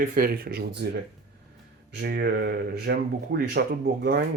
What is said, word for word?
préféré, je vous dirais. J'ai, euh, j'aime beaucoup les châteaux de Bourgogne.